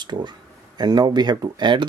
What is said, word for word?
store, and now we have to add